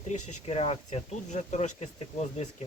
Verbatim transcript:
трішечки реакція, тут вже трошки стекло з дисків.